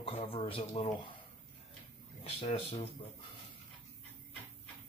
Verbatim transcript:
cover is a little excessive, but